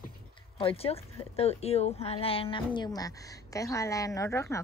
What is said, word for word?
Hồi trước Tư yêu hoa lan lắm, nhưng mà cái hoa lan nó rất là